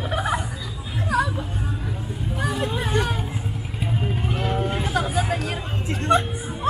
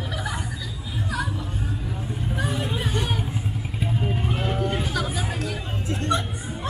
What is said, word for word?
Takut anjir.